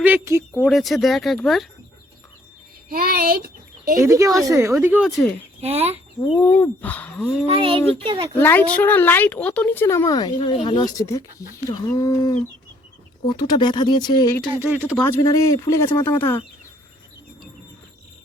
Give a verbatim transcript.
রে কি করেছে দেখ একবার। হ্যাঁ এইদিকেও আছে, ওইদিকেও আছে। হ্যাঁ ও ভাই এইদিকে দেখো, লাইট সরা, লাইট অত নিচে নামায়। এইভাবে ভালো আসছে দেখ, কি রকম কতটা ব্যথা দিয়েছে। এটা এটা তো বাঁচবে না রে, ফুলে গেছে মাথা মাথা।